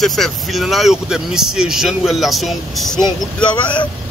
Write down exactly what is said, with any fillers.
te fait ville là yo côté monsieur jeune relation son route de travail